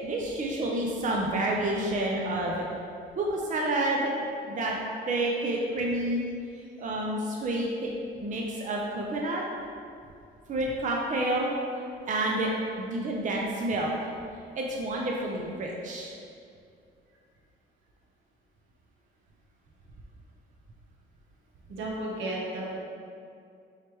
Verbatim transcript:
There's usually some variation of buko salad, that thick, creamy, um, sweet mix of coconut, fruit cocktail, and the condensed milk. It's wonderfully rich. Don't forget the